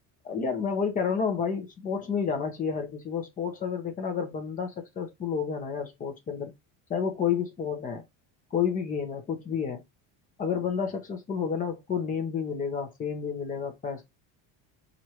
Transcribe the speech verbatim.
यार मैं वही कह रहा हूँ ना भाई, स्पोर्ट्स में ही जाना चाहिए हर किसी को। स्पोर्ट्स अगर देखे ना, अगर बंदा सक्सेसफुल हो गया ना यार स्पोर्ट्स के अंदर, चाहे वो कोई भी स्पोर्ट है, कोई भी गेम है, कुछ भी है, अगर बंदा सक्सेसफुल हो गया ना, उसको नेम भी मिलेगा, फेम भी मिलेगा, पैसा